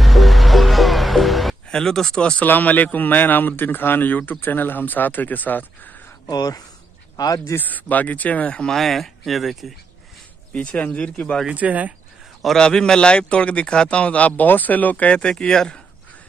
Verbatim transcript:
Hello दोस्तों, अस्सलाम वालेकुम। मैं नामुद्दीन खान, यूट्यूब चैनल हम साथ है के साथ। और आज जिस बागीचे में हम आए हैं, ये देखिए पीछे अंजीर की बागीचे हैं। और अभी मैं लाइव तोड़ के दिखाता हूँ। आप बहुत से लोग कहते कि यार